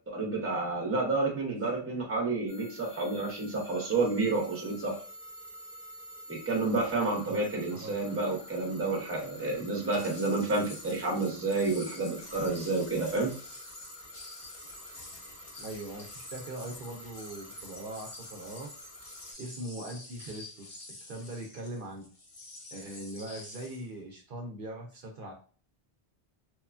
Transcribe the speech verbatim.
التقرير بتاع لا ده قريت منه ده قريت منه حوالي مية صفحه او مية وعشرين صفحه، بس هو كبير، هو خمسمية صفحه. بيتكلم بقى فاهم عن طبيعه الانسان بقى والكلام ده، والحاجة الناس بقى كانت زمان فاهم في التاريخ عامله ازاي والحاجات بتتكرر ازاي وكده فاهم. ايوه انا في كتاب كده قريته برضه كنت بقراه على فتره اسمه انتي خريستوس. الكتاب ده بيتكلم عن ان بقى ازاي الشيطان بيعرف يسيطر على